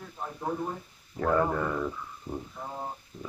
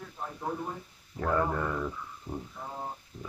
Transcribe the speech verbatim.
Yeah, I guess. Uh, yeah.